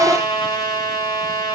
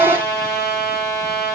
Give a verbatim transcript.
(no speech)